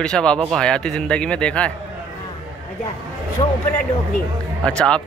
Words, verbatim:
पीर शाह बाबा को हयाती ज़िंदगी में देखा है? अच्छा, आप